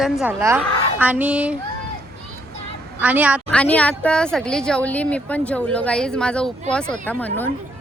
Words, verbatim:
झाला आणि आणि आणि आता सगळी जेवली, मी पण जेवलो गाईज, माझा उपवास होता म्हणून.